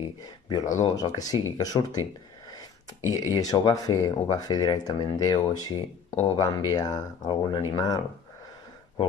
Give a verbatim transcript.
violadors, el que sigui, que surtin. I, i això ho va fer, ho va fer directament Déu, així, o va enviar algun animal, o